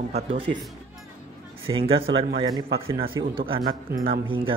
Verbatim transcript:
empat dosis, sehingga selain melayani vaksinasi untuk anak enam hingga